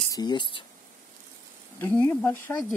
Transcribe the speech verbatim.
есть? Да не, большая.